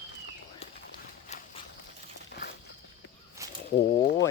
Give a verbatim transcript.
โอ้